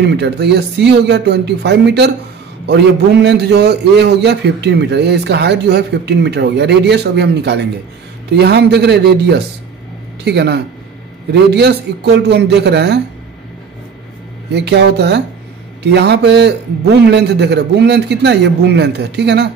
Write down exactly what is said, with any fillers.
Metre. तो ये सी हो गया पच्चीस मीटर और ये बूम लेंथ जो है ए हो गया पंद्रह मीटर। ये इसका हाइट जो है पंद्रह मीटर हो गया। रेडियस अभी हम निकालेंगे। तो यहाँ हम देख रहे हैं रेडियस, ठीक है ना, रेडियस इक्वल टू हम देख रहे हैं ये क्या होता है कि यहाँ पे बूम लेंथ देख रहे हैं। बूम लेंथ कितना है, ये बूम लेंथ है, ठीक है ना।